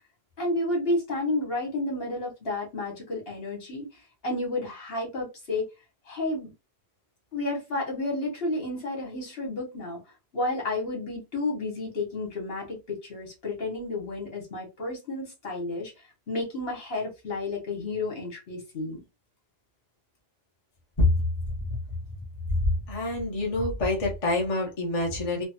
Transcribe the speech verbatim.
And we would be standing right in the middle of that magical energy, and you would hype up, say, hey, we are fi- we are literally inside a history book now, while I would be too busy taking dramatic pictures, pretending the wind is my personal stylish, making my hair fly like a hero entry scene. And you know, by the time our imaginary